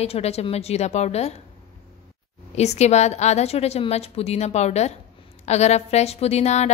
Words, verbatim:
छोटा चम्मच जीरा पाउडर, इसके बाद आधा छोटा चम्मच पुदीना पाउडर। अगर आप फ्रेश पुदीना